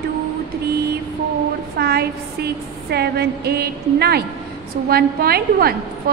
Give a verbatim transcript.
two, three, four, five, six, seven, eight, nine. So one point one.